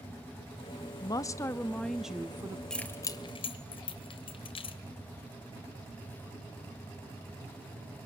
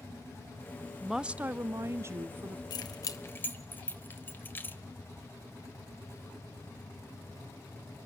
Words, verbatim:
Must I remind you for the...